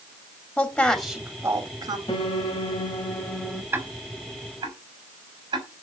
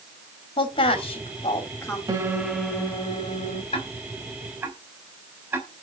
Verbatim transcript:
Potash Pulp Company.